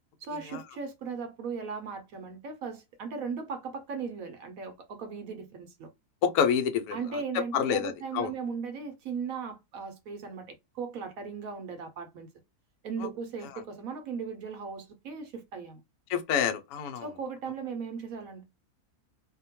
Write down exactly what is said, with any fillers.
So, okay. ఆ ఆ! Shift చేసుకునేటప్పుడు ఎలా మార్చామంటే ఫస్ట్ అంటే రెండు పక్క పక్కన ఇల్లులే. అంటే ఒక ఒక వీధి డిఫరెన్స్‌లో. ఒక్క వీధి డిఫరెన్స్. అంటే అంటే ఏంటంటే కోవిడ్ పర్లేదది. టైమ్‌లో అవును. మేముండేది చిన్న ఆహ్, స్పేస్ అనమాట. ఎక్కువ క్లటరింగ్‌గా ఉండేది అపార్ట్మెంట్స్. ఎందుకు ఓకే. సేఫ్టీ ఆ! కోసం అని ఒక ఇండివిడ్యువల్ హౌస్‌కి షిఫ్ట్ అయ్యాము. షిఫ్ట్ అయ్యారు. సో, అవునవును. కోవిడ్ టైమ్‌లో మేమేం చేసేవాళ్ళం